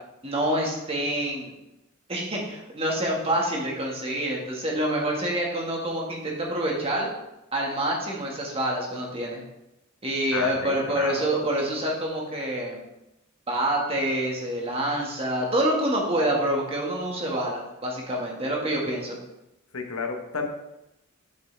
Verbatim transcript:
no estén, no sean fáciles de conseguir. Entonces, lo mejor sería que uno como que intente aprovechar al máximo esas balas que uno tiene. Y Ah, eh, por, por eso, por eso usar como que bates, eh, lanza, todo lo que uno pueda, pero que uno no use balas, básicamente, es lo que yo pienso. sí, claro.